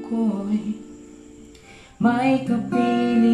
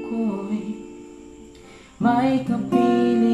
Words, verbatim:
ko'y may kapiling.